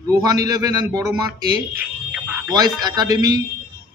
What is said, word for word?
Rohan eleven and বড়মার এ boys academy